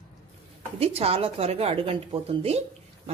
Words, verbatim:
ఇది చాలా త్వరగా అడుగంటిపోతుంది.